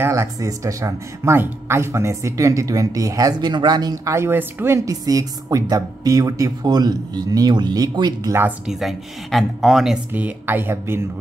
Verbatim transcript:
Galaxy Station. My iPhone S E twenty twenty has been running i O S twenty-six with the beautiful new liquid glass design, and honestly I have been